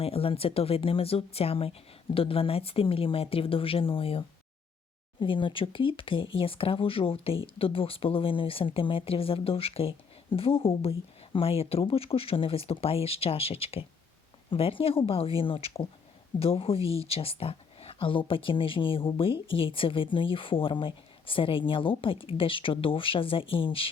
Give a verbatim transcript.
ланцетовидними зубцями до дванадцяти міліметрів довжиною. Віночок квітки яскраво-жовтий до двох з половиною сантиметрів завдовжки, двогубий, має трубочку, що не виступає з чашечки. Верхня губа у віночку довговійчаста, а лопаті нижньої губи яйцевидної форми, середня лопать дещо довша за інші.